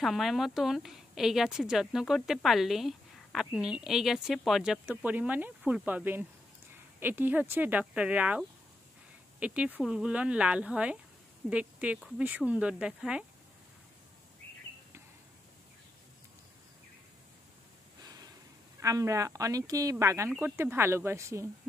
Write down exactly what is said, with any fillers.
সময় মতন এই গাছের যত্ন করতে পারলে আপনি এই গাছে পর্যাপ্ত পরিমাণে ফুল পাবেন। এটি হচ্ছে ডক্টর রাও। এটির ফুলগুলো লাল হয়, দেখতে খুবই সুন্দর দেখায়। আমরা অনেকেই বাগান করতে ভালোবাসি।